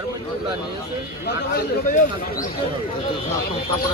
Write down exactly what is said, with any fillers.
Terima kasih.